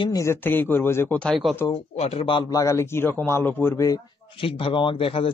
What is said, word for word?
নিজের থেকেই করবো যে কোথায় কত ওয়াটের বাল্ব লাগালে কি রকম আলো পড়বে ঠিকভাবে আমাকে দেখা যাচ্ছে